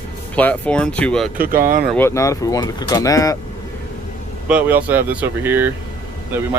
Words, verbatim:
platform to uh, cook on or whatnot if we wanted to cook on that. But we also have this over here that we might